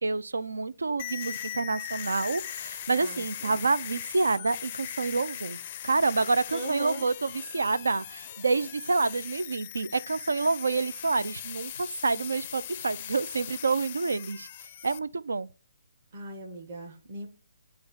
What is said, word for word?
porque eu sou muito de música internacional, mas assim, tava viciada em Canção e Louvor. Caramba, agora Canção uhum. e Louvor eu tô viciada desde, sei lá, dois mil e vinte. É Canção e Louvor e Elis Soares. Nunca sai do meu Spotify, eu sempre tô ouvindo eles. É muito bom. Ai, amiga, nem